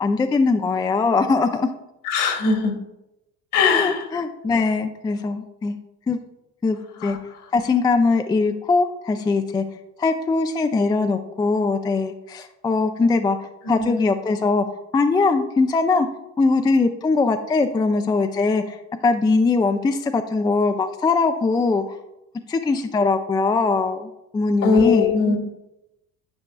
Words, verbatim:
안 되겠는 거예요. 네. 그래서 네. 그 그 이제 자신감을 잃고 다시 이제 살포시 내려놓고 네. 어 근데 막 가족이 음. 옆에서 "아니야. 괜찮아. 어 이거 되게 예쁜 것 같아." 그러면서 이제 약간 미니 원피스 같은 걸 막 사라고 부추기시더라고요 부모님이. 어.